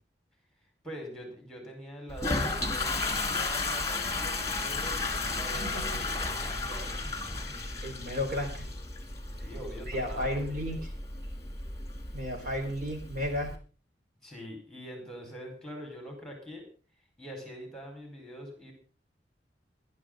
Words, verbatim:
Pues yo, yo tenía la duda de que si tú jugabas a Fortnite o si jugabas al Warzone dos. El mero crack. Sí, obvio, total. Mediafire Link, Mediafire Link, Mega. Sí, y entonces, claro, yo lo craqueé y así editaba mis videos y